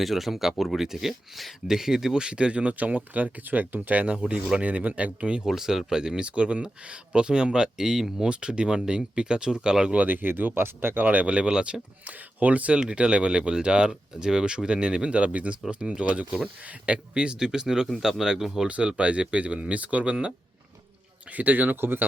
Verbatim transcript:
চলে আসলাম কাপড় বিড়ি থেকে দেখিয়ে দিব শীতের জন্য চমৎকার কিছু একদম চায়না হুডিগুলো নিয়ে নেবেন একদমই হোলসেল প্রাইসে, মিস করবেন না। প্রথমে আমরা এই মোস্ট ডিমান্ডিং পিকাচুর কালারগুলো দেখিয়ে দিব। পাঁচটা কালার অ্যাভেলেবেল আছে, হোলসেল রিটেল অ্যাভেলেবেল, যার যেভাবে সুবিধা নিয়ে নেবেন। যারা বিজনেস পারপাস যোগাযোগ করবেন, এক পিস দুই পিস নিলেও কিন্তু আপনারা একদম হোলসেল প্রাইসে পেয়ে যাবেন, মিস করবেন না। শীতের জন্য খুবই